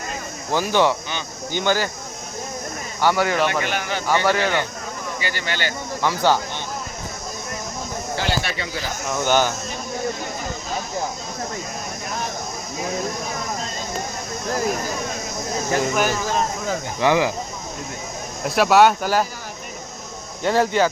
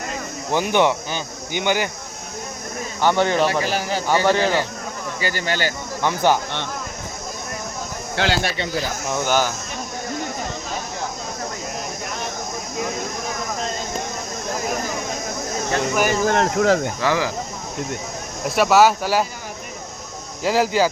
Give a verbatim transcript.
ಒಂದು ಈ ಮರಿ ಆ ಮರಿ ಹೇಳು ಆ ಮರಿ ಆ ಮರಿ ಹೇಳು ಕೆ ಜಿ ಮೇಲೆ ಮಾಂಸ ಹೇಳಿ ಹಂಗೆ ಹಾಕ್ಯಂತೀರ ಹೌದಾ ಎಷ್ಟಪ್ಪ ತಲೆ ಏನು ಹೇಳ್ತೀಯ